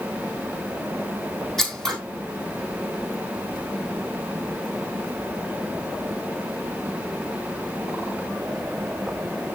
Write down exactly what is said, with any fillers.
(no speech)